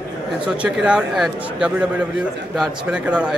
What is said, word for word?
And so check it out at w w w dot spinnaker dot i o.